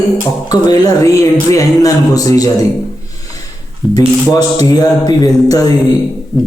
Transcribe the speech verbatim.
ఒక్కవేళ re entry అయిందనుకో శ్రీజాది, big boss TRP వెళ్తుంది,